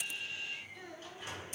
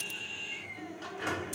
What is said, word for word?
(no speech)